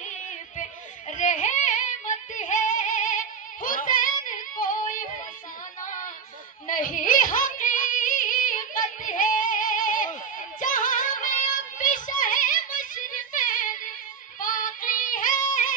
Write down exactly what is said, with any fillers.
रहमत है हुसैन कोई फसाना नहीं हकीकत है जहां में अब भी शह मशरिक़ बाकी है।